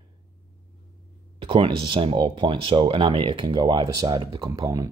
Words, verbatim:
The current is the same at all points, so an ammeter can go either side of the component.